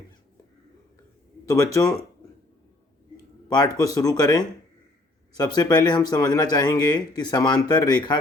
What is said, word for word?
तो बच्चों पाठ को शुरू करें। सबसे पहले हम समझना चाहेंगे कि समांतर रेखा